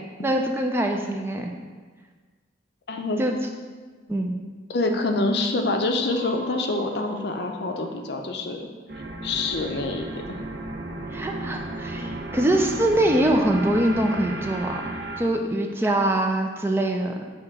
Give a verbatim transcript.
那就更开心哎。就嗯，嗯对，可能是吧，就是说，但是我大部分爱好都比较就是室内一点。可是室内也有很多运动可以做啊，就瑜伽啊之类的。